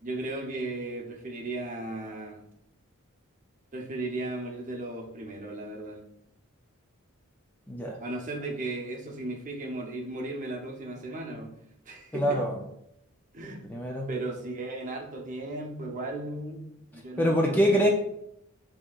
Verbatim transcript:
Yo creo que preferiría, preferiría morir de los primeros, la verdad. Ya. A no ser de que eso signifique morir, morirme la próxima semana. ¿No? Claro. Primero. Pero si es en harto tiempo, igual. ¿Pero no por qué crees